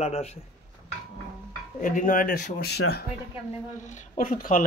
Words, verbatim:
আসে এডিনয়েডের সমস্যা ওইটা কেমনে করব ওষুধ খাওয়া